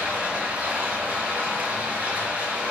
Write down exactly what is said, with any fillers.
(no speech)